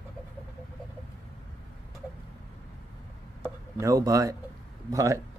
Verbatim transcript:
No, but, but.